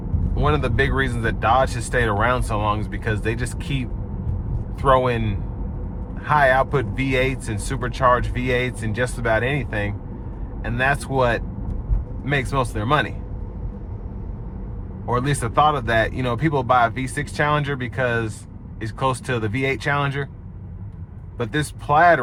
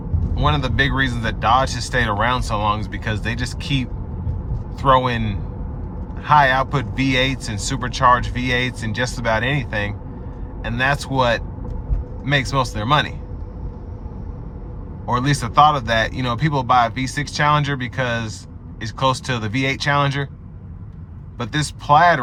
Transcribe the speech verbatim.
one of the big reasons that Dodge has stayed around so long is because they just keep throwing high output V eights and supercharged V eights and just about anything, and that's what makes most of their money, or at least the thought of that. You know, people buy a V six Challenger because it's close to the V eight Challenger, but this Plaid